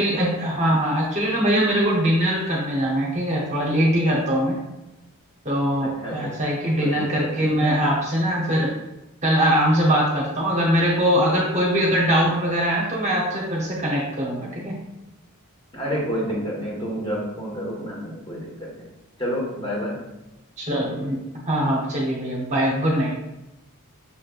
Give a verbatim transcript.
हाँ हाँ, एक्चुअली ना भैया मेरे को डिनर करने जाना है, ठीक है, थोड़ा लेट ही करता हूँ मैं। तो अच्छा। ऐसा है कि डिनर करके मैं आपसे ना फिर कल आराम से बात करता हूँ। अगर मेरे को अगर कोई भी अगर डाउट वगैरह है तो मैं आपसे फिर से कनेक्ट करूंगा, ठीक है। अरे कोई दिक्कत नहीं, तुम जब फोन करो मैं मैं कोई दिक्कत नहीं। चलो बाय बाय। चल, हाँ हाँ, चलिए भैया, बाय, गुड नाइट।